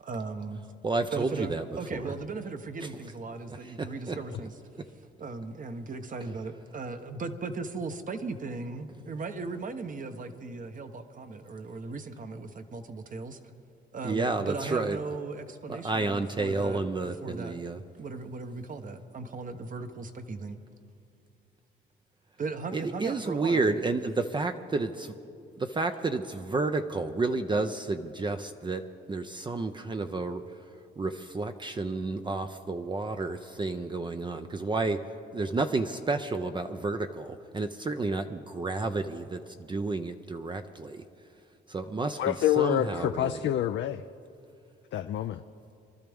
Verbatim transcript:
Um, well, I've told you that before. Okay, well, the benefit of forgetting things a lot is that you can rediscover things um, and get excited about it. Uh, but but this little spiky thing, it, remind, it reminded me of like the uh, Hale-Bopp comet, or, or the recent comet with like multiple tails. Um, yeah, that's I right. No explanation ion tail and the, and the uh, whatever whatever we call that. I'm calling it the vertical spiky thing. But hung, it hung is weird, and the fact that it's the fact that it's vertical really does suggest that there's some kind of a reflection off the water thing going on. Because why? There's nothing special about vertical, and it's certainly not gravity that's doing it directly. So it must what be if there somehow were a crepuscular ray at that moment?